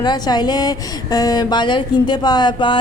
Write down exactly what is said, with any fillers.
আপনারা চাইলে বাজারে কিনতে পাওয়া